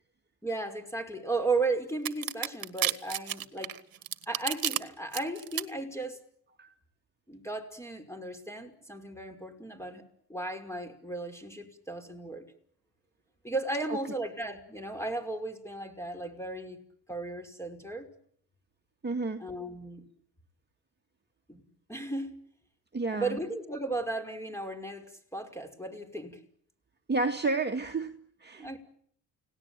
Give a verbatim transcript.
Yes, exactly. Or, or well, it can be his passion, but I'm like, I, I think I I think I just got to understand something very important about why my relationships doesn't work. Because I am Okay. also like that, you know. I have always been like that, like very career centered. Mm-hmm. Um, but Yeah. we can talk about that maybe in our next podcast. What do you think? Yeah, sure.